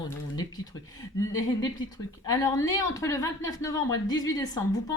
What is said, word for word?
Oh non, des petits trucs. Des petits trucs. Alors, né entre le vingt-neuf novembre et le dix-huit décembre, vous pensez